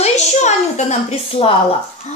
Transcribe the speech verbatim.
Что еще Анюта нам прислала?